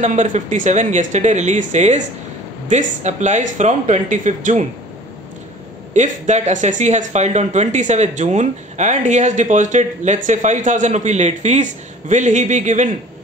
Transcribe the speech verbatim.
number fifty-seven, yesterday release, says this applies from twenty-fifth June. If that assessee has filed on twenty-seventh June and he has deposited, let's say, five thousand rupee late fees, will he be given